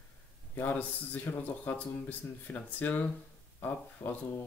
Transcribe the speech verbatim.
Ja, das sichert uns auch gerade so ein bisschen finanziell ab. Also